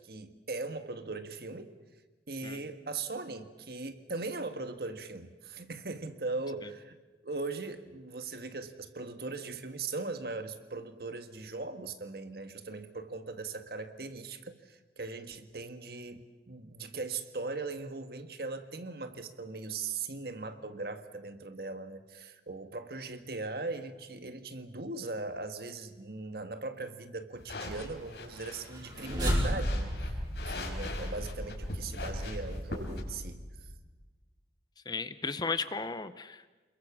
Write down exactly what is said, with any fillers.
que é uma produtora de filme, e hum. a Sony, que também é uma produtora de filme. Então, hoje, você vê que as, as produtoras de filme são as maiores produtoras de jogos também, né? Justamente por conta dessa característica que a gente tem de, de que a história ela é envolvente, ela tem uma questão meio cinematográfica dentro dela, né? O próprio G T A, ele te, ele te induz, a, às vezes, na, na própria vida cotidiana, vamos dizer assim, de criminalidade, né? É basicamente o que se baseia o jogo em si. Sim, principalmente com